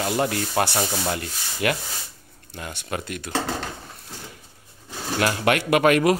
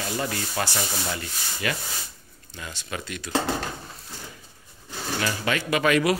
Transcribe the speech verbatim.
Allah dipasang kembali ya. Nah seperti itu. Nah baik Bapak Ibu,